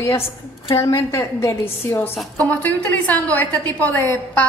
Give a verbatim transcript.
y es realmente deliciosa. Como estoy utilizando este tipo de